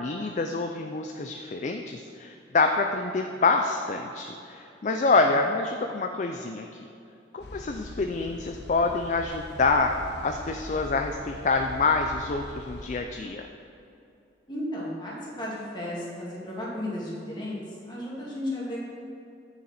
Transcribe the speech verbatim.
lidas ou ouvir músicas diferentes, dá para aprender bastante. Mas olha, me ajuda com uma coisinha aqui. Como essas experiências podem ajudar as pessoas a respeitarem mais os outros no dia a dia? Então, participar de festas e provar comidas diferentes ajuda a gente a ver